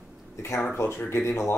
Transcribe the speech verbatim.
the counterculture, getting along